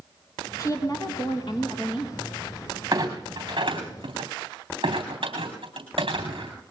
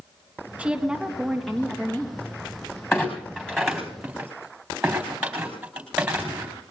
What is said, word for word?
She had never borne any other name.